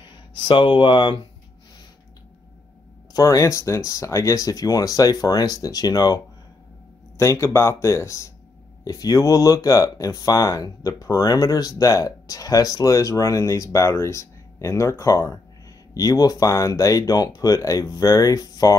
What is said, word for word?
So, um, for instance, I guess if you want to say for instance, you know, think about this. If you will look up and find the parameters that Tesla is running these batteries in their car, you will find they don't put a very far